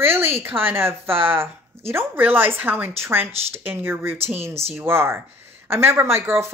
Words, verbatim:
really kind of, uh, you don't realize how entrenched in your routines you are. I remember my girlfriend